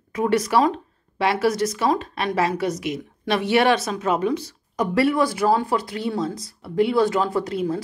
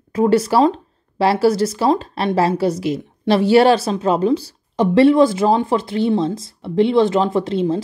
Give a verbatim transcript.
true discount, banker's discount and banker's gain. Now here are some problems. A bill was drawn for three months. A bill was drawn for three months.